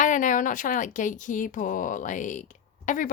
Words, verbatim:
I don't know, I'm not trying to like gatekeep or like everybody